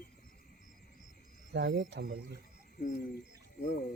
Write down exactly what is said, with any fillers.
जागेवर थांबवलं.